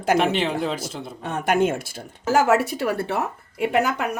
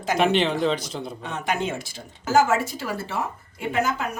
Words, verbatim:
தண்ணியை வந்து வடிச்சிட்டு வந்துடும். ஆ தண்ணியை வடிச்சிட்டு வந்துடும். நல்லா வடிச்சிட்டு வந்துட்டோம். இப்போ என்ன பண்ணலாம்,